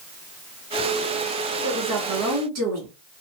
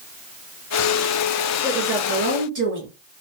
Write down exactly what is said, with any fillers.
What is Avalon doing?